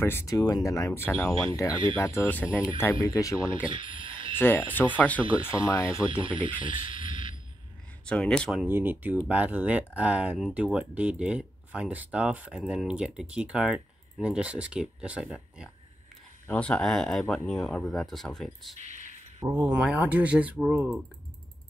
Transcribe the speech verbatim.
press two, and then I'm channel one the R B battles, and then the tiebreakers you won again. So yeah, so far so good for my voting predictions. So in this one, you need to battle it and do what they did, find the stuff, and then get the key card, and then just escape, just like that. Yeah. And also I, I bought new R B battles outfits. Bro, my audio just broke.